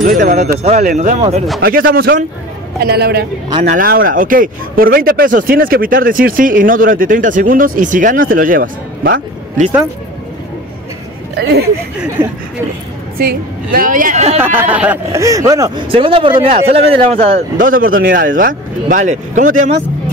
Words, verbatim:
veinte baratas, órale, nos vemos. Aquí estamos con Ana Laura. Ana Laura, ok. Por veinte pesos tienes que evitar decir sí y no durante treinta segundos. Y si ganas te lo llevas, ¿va? ¿Lista? Sí. No, ya. Bueno, segunda oportunidad. Solamente le vamos a dar dos oportunidades, ¿va? Vale. ¿Cómo te llamas?